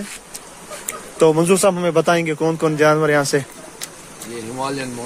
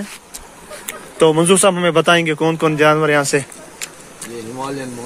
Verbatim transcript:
तो मंजूर साहब हमें बताएंगे कौन कौन जानवर यहाँ से। ये हिमालयन